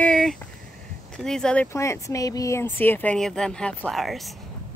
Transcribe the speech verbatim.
here to these other plants maybe and see if any of them have flowers.